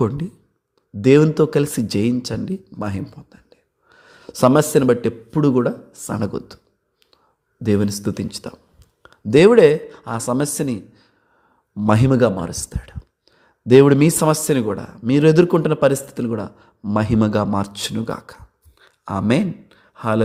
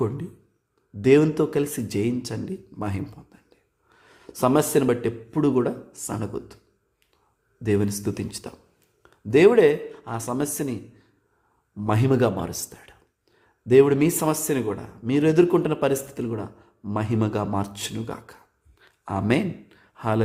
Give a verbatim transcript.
కోండి, దేవునితో కలిసి జయించండి, మహిమ పొందండి. సమస్యను బట్టి ఎప్పుడు కూడా సనగొద్దు, దేవుని స్తుతించుతాం. దేవుడే ఆ సమస్యని మహిమగా మారుస్తాడు. దేవుడు మీ సమస్యని కూడా, మీరు ఎదుర్కొంటున్న పరిస్థితులు కూడా మహిమగా మార్చునుగాక. ఆమేన్.